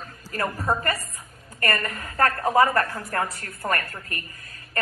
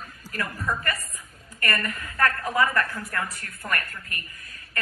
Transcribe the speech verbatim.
you know, purpose, and that, a lot of that comes down to philanthropy.